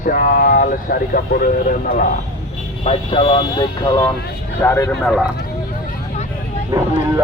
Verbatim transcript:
বিশাল শাড়ি কাপড়ের মেলা, বাইক চালান, দেখ চালান, শাড়ির মেলা।